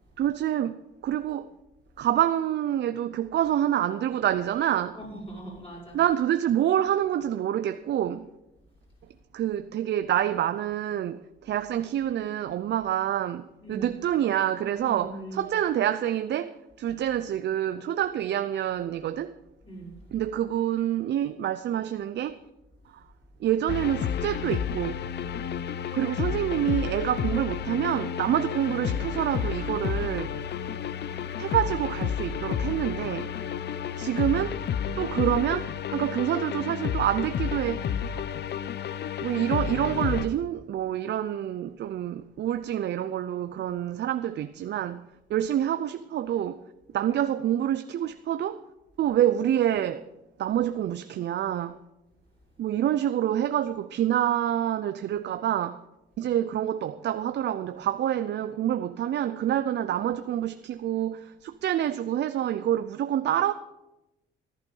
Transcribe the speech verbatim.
도대체 그리고 가방에도 교과서 하나 안 들고 다니잖아. 어, 맞아. 난 도대체 뭘 하는 건지도 모르겠고 그 되게 나이 많은 대학생 키우는 엄마가 늦둥이야. 그래서 음. 첫째는 대학생인데 둘째는 지금 초등학교 이 학년이거든? 음. 근데 그분이 말씀하시는 게 예전에는 숙제도 있고 그리고 선생님이 애가 공부를 못하면 나머지 공부를 시켜서라도 이거를 해가지고 갈 수 있도록 했는데 지금은 또 그러면 그러니까 교사들도 사실 또 안 됐기도 해. 뭐 이런 이런 걸로 이제 힘 뭐 이런 좀 우울증이나 이런 걸로 그런 사람들도 있지만 열심히 하고 싶어도 남겨서 공부를 시키고 싶어도 또 왜 우리 애 나머지 공부 시키냐 뭐 이런 식으로 해가지고 비난을 들을까봐 이제 그런 것도 없다고 하더라고. 근데 과거에는 공부를 못하면 그날그날 나머지 공부 시키고 숙제 내주고 해서 이거를 무조건 따라?